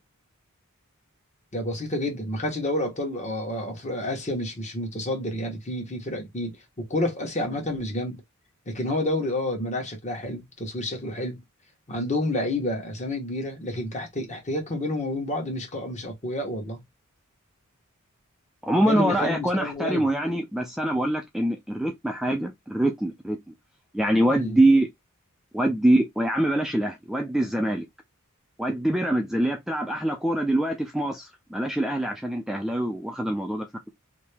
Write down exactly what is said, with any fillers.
ده بسيطه جدا، ما خدش دوري ابطال آه، أف- اسيا، مش مش متصدر يعني، في في فرق كتير، والكوره في اسيا عامه مش جامده. لكن هو دوري، اه الملاعب شكلها حلو، التصوير شكله حلو، عندهم لعيبه اسامي كبيره، لكن كاحت- احتكاك ما بينهم وبين بعض مش ق- مش اقوياء والله. ده عموما اللي هو بيخلي رايك وانا مستواهم احترمه قليل. يعني، بس انا بقول لك ان الريتم حاجه، الريتم ريتم يعني. مم. ودي ودي ويا عم بلاش الاهلي، ودي الزمالك، ودي بيراميدز اللي هي بتلعب احلى كوره دلوقتي في مصر، بلاش الاهلي عشان انت اهلاوي واخد الموضوع ده في